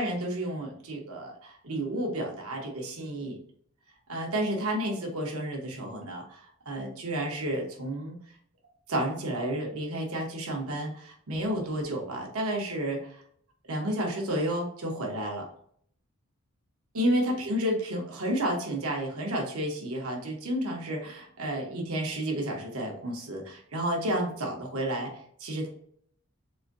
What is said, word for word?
人都是用这个礼物表达这个心意，呃，但是他那次过生日的时候呢，呃，居然是从早上起来离开家去上班，没有多久吧，大概是两个小时左右就回来了。因为他平时平很少请假，也很少缺席哈，就经常是呃一天十几个小时在公司，然后这样早的回来，其实